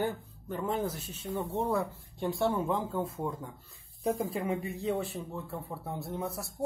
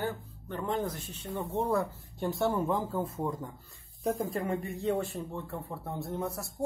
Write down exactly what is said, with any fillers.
Нормально защищено горло, тем самым вам комфортно. В этом термобелье очень будет комфортно вам заниматься спортом.